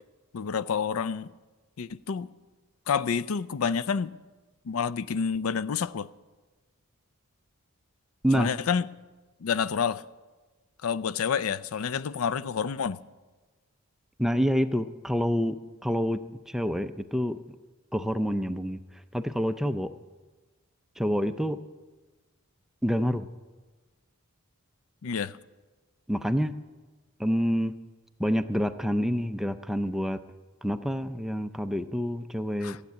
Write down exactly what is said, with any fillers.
beberapa orang itu K B itu kebanyakan malah bikin badan rusak loh. Soalnya Nah, kan gak natural. Kalau buat cewek ya, soalnya kan itu pengaruhnya ke hormon. nah iya itu. Kalau kalau cewek itu ke hormon nyambungnya. Tapi kalau cowok, cowok itu nggak ngaruh. Iya, Makanya em, banyak gerakan ini, gerakan buat kenapa yang K B itu cewek.